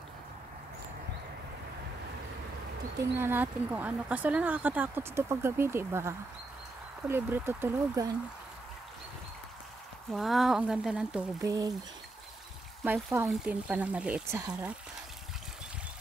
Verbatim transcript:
Titingnan natin kung ano. Kaso lang nakakatakot ito paggabi, diba? Ito libre tutulugan. Wow, ang ganda ng tubig. May fountain pa na maliit sa harap.